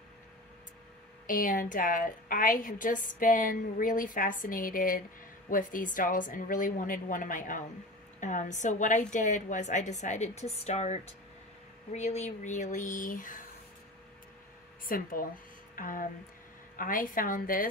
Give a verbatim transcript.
And uh, I have just been really fascinated with these dolls and really wanted one of my own. Um, so what I did was I decided to start really, really simple. Um, I found this